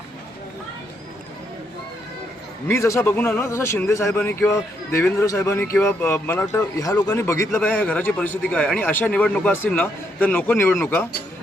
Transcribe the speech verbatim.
मी जसा बघून आलो तसं शिंदे साहेबांनी किंवा देवेंद्र साहेबांनी किंवा मला वाटतं ह्या लोकांनी बघितलं पाहिजे घराची परिस्थिती काय, आणि अशा निवडणुका असतील ना तर नको निवडणुका.